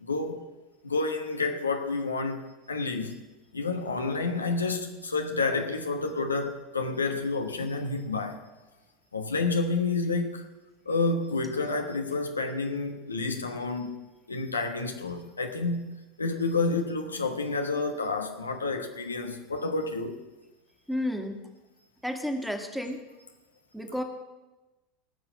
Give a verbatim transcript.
go go in, get what we want, and leave. Even online, I just search directly for the product, compare few options, and hit buy. Offline shopping is like uh, quicker. I prefer spending least amount in tiny stores. I think it's because it looks shopping as a task, not an experience. What about you? Hmm, that's interesting because